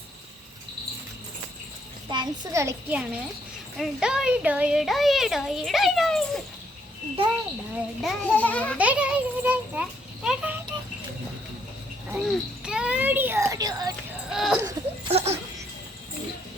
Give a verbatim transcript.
Dance കളിക്കുകയാണ്.